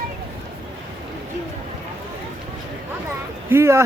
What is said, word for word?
ही